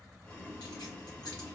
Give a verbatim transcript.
(no speech)